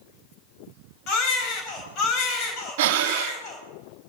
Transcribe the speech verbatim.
(no speech)